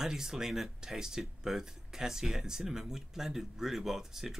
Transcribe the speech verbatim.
Auntie Selena tasted both cassia and cinnamon, which blended really well with the citrus.